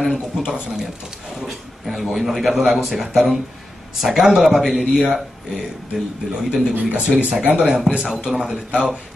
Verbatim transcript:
en un conjunto de razonamiento. En el gobierno de Ricardo Lagos se gastaron sacando la papelería eh, de, de los ítems de comunicación y sacando a las empresas autónomas del Estado